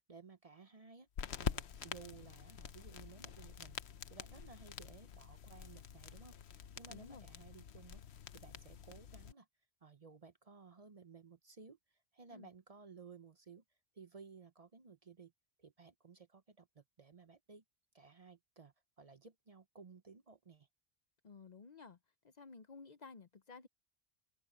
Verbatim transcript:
để mà cả hai á, dù là ví dụ như nếu mà đi một mình thì bạn rất là hay dễ bỏ qua một ngày, đúng không? Nhưng mà nếu Đúng mà rồi. cả hai đi chung á, thì bạn sẽ cố gắng là ờ, dù bạn có hơi mệt mệt một xíu hay là Ừm. bạn có lười một xíu, thì vì là có cái người kia đi thì bạn cũng sẽ có cái động lực để mà bạn đi. Cả hai c gọi là, giúp nhau cùng tiến bộ nè. Ờ, đúng nhỉ? Tại sao mình không nghĩ ra nhỉ? Thực ra thì